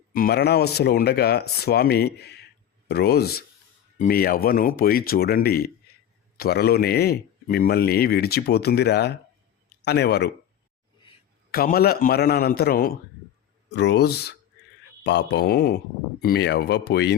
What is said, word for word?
మరణావస్థలో ఉండగా స్వామి, రోజ్ మీ అవ్వను పోయి చూడండి, త్వరలోనే మిమ్మల్ని విడిచిపోతుందిరా అనేవారు. కమల మరణానంతరం, రోజ్ పాపం మీ అవ్వ పోయింది